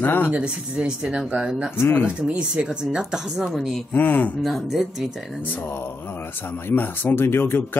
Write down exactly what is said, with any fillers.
みんなで節電してなんかな使わなくてもいい生活になったはずなのに、うん、なんでってみたいなね。そうだからさ、まあ、今本当に両極化